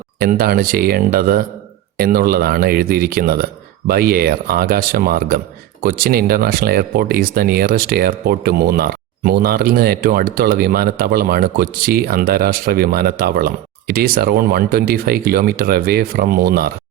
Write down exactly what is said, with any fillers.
എന്താണ് ചെയ്യേണ്ടത് എന്നുള്ളതാണ് എഴുതിയിരിക്കുന്നത്. By air, ആകാശമാർഗം. Cochin international airport is the nearest airport to Munnar. മൂന്നാറിൽ നിന്ന് ഏറ്റവും അടുത്തുള്ള വിമാനത്താവളമാണ് കൊച്ചി അന്താരാഷ്ട്ര വിമാനത്താവളം. It is around one twenty five kilometre away from Munnar.